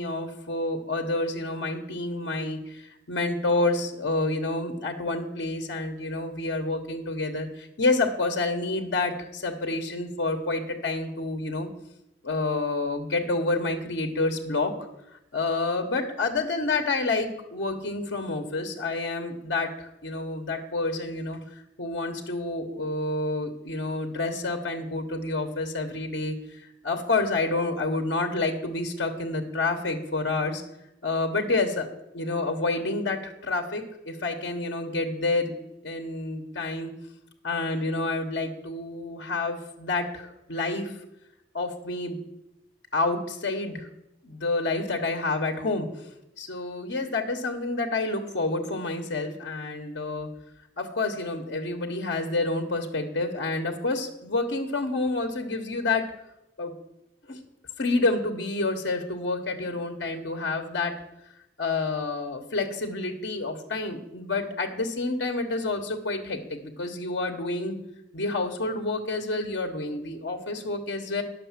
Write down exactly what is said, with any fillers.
of uh, others, you know, my team, my mentors, uh, you know, at one place, and you know, we are working together. Yes, of course, I'll need that separation for quite a time to, you know, uh, get over my creator's block. Uh, but other than that, I like working from office. I am that, you know, that person, you know, who wants to, uh, you know, dress up and go to the office every day. Of course, I don't, I would not like to be stuck in the traffic for hours. Uh, but yes, uh, you know, avoiding that traffic, if I can, you know, get there in time. And you know, I would like to have that life of me outside the life that I have at home. So yes, that is something that I look forward for myself. And uh, of course, you know, everybody has their own perspective, and of course, working from home also gives you that uh, freedom to be yourself, to work at your own time, to have that uh, flexibility of time. But at the same time, it is also quite hectic because you are doing the household work as well, you are doing the office work as well.